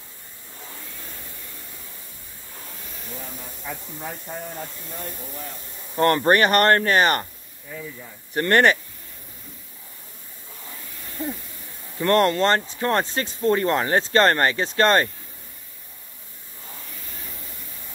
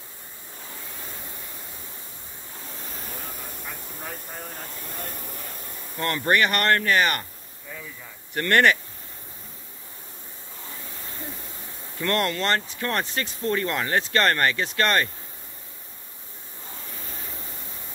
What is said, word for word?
Add some race, Taylor, add some race. Come on, bring it home now. There we go. It's a minute. Come on, one, come on, six forty-one. Let's go, mate. Let's go.